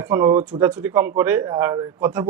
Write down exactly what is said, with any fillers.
এখন ও ছুটাছুটি কম করে আর কথা